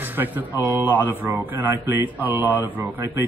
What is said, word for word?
expected a lot of Rogue, and I played a lot of Rogue. I played